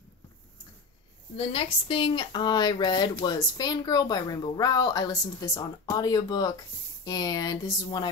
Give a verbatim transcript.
The next thing I read was Fangirl by Rainbow Rowell. I listened to this on audiobook, and this is one I